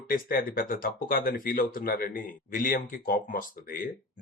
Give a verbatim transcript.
కొట్టేస్తే అది పెద్ద తప్పు కాదని ఫీల్ అవుతున్నారని విలియం కి కోపం వస్తుంది.